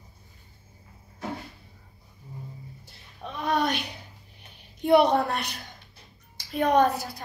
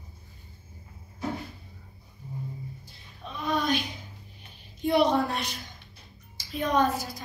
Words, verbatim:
Ой, yo'q Anar. Yo'q Hazrat